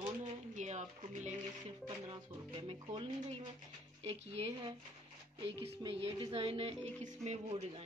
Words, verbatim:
Drone है, ये आपको मिलेंगे सिर्फ पंद्रह सौ रुपये में। खोल नहीं रही मैं। एक ये है, एक इसमें ये डिज़ाइन है, एक इसमें वो डिज़ाइन